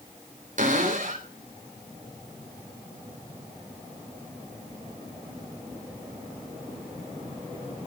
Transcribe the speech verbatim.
(no speech)